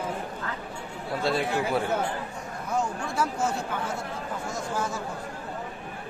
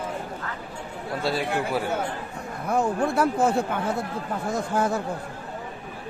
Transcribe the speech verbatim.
পঞ্চাশ একটু উপরে। হ্যাঁ উপরে দাম কত, পাঁচ হাজার পাঁচ হাজার ছয় হাজার কত।